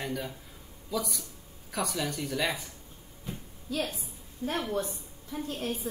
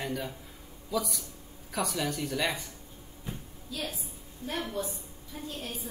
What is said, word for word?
And uh, what cast length is that? Yes, that was twenty-eight